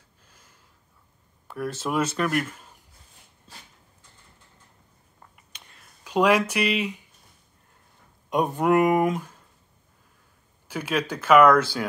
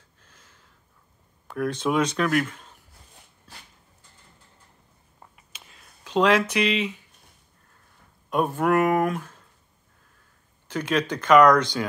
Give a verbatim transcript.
Okay, so there's going to be plenty of room to get the cars in.